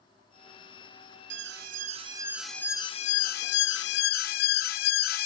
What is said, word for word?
(no speech)